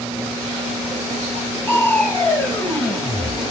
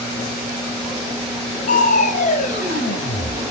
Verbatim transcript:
(no speech)